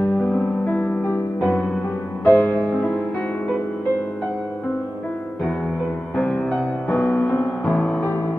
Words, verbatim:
(no speech)